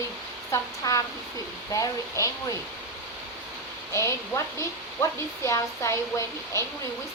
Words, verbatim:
Sometimes he feels very angry. And what did what did Xiao say when he angry with